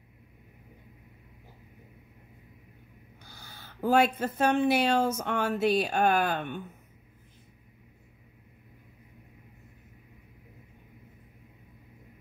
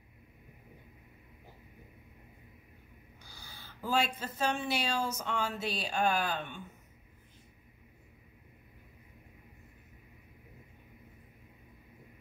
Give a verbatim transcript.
Like the thumbnails on the, um,